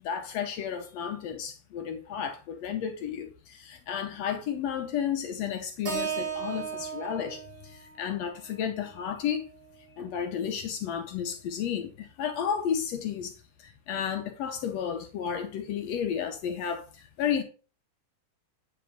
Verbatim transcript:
that fresh air of mountains would impart, would render to you. And hiking mountains is an experience that all of us relish. And not to forget the hearty and very delicious mountainous cuisine. And all these cities and across the world who are into hilly areas, they have very